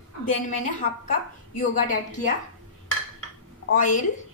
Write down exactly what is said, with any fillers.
then मैंने half cup yogurt add किया, oil